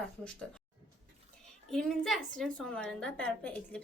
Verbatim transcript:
artmışdır. iyirminci əsrin sonlarında bərpa edilib